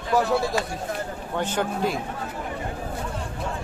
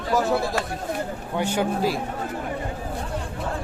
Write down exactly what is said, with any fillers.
পঁয়ষট্টি পঁয়ষট্টি